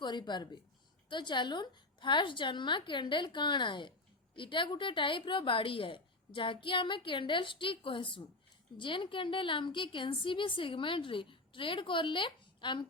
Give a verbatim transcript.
करिपारबे। तो चलून फास्ट जन्मा कैंडल काण आए। इटा गुटे टाइप रो बाड़ी है जहाँकि आमे कैंडल स्टिक कहसू। जेन कैंडल आमके केनसी भी सेगमेंट रे ट्रेड करले आमके